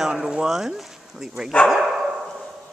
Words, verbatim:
Round one, leave regular.